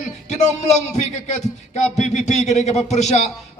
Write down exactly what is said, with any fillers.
Kinomlong pi ka ka B P P ka ka papresya